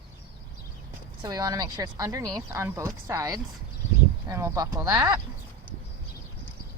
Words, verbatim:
So we want to make sure it's underneath on both sides. And we'll buckle that.